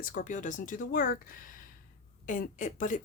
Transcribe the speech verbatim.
Scorpio doesn't do the work. And it, but it